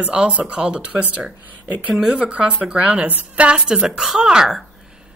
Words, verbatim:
is also called a twister. It can move across the ground as fast as a car.